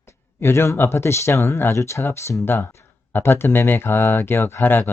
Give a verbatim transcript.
요즘 아파트 시장은 아주 차갑습니다. 아파트 매매 가격 하락은